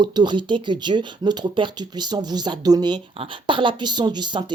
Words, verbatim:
autorité que Dieu, notre Père Tout-Puissant, vous a donnée, hein, par la puissance du Saint-Esprit.